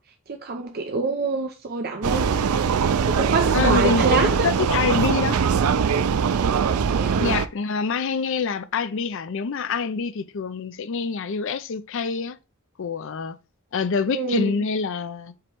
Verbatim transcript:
Chứ không, kiểu, sôi động lên. Người ta có xoài Ừm, Ballad á. thích R and B á. Nhạc, ờ, Mai hay nghe là R and B hả? Nếu mà R and B thì thường mình sẽ nghe nhạc U S U K á, của, ờ, The Weeknd Ừm. hay là